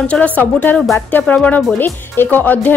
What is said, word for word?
अंचल सबुठारु बात्या प्रवण बोली एक अध्ययन